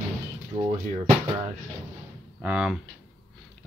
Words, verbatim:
This drawer here of trash. Um,